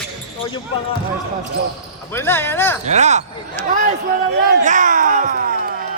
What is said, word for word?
O yung pangalan. Nice pass, John. Abol na, yan na. Yan na. Nice, wala yan. Yeah!